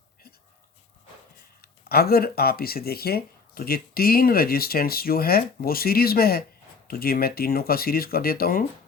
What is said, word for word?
अगर आप इसे देखें तो ये तीन रेजिस्टेंस जो है वो सीरीज में है, तो ये मैं तीनों का सीरीज कर देता हूँ।